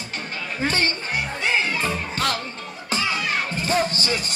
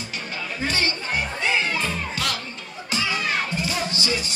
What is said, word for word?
Lee.